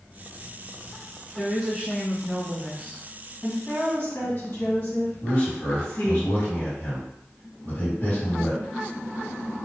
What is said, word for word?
There is a shame of nobleness. And Pharaoh said to Joseph, Lucifer See. was looking at him with a bitten lip.